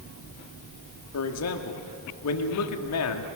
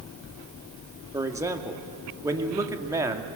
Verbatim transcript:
For example, when you look at man,